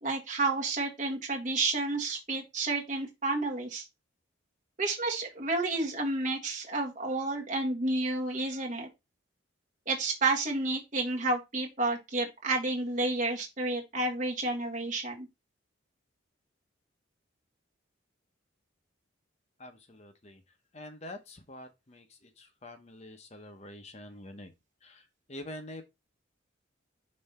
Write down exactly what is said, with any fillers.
like how certain traditions fit certain families. Christmas really is a mix of old and new, isn't it? It's fascinating how people keep adding layers to it every generation. Absolutely. And that's what makes each family celebration unique. Even if